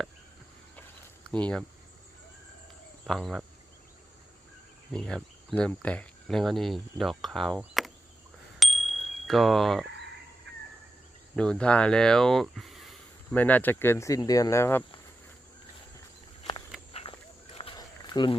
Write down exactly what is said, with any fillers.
นี่ครับปังครับนี่ครับเริ่มแตกแล้วก็นี่ดอกขาวก็ดูท่าแล้วไม่น่าจะเกินสิ้นเดือนแล้วครับรุ่น